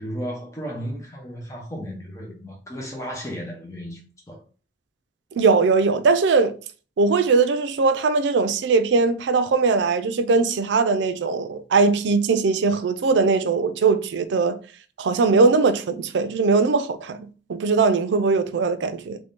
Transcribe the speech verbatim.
比如说，不知道您看过没看后面，比如说有什么哥斯拉系列的，我觉得也挺不错的。有有有，但是我会觉得就是说，他们这种系列片拍到后面来，就是跟其他的那种 I P 进行一些合作的那种，我就觉得好像没有那么纯粹，就是没有那么好看。我不知道您会不会有同样的感觉？